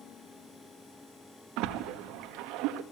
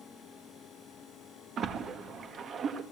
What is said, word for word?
(no speech)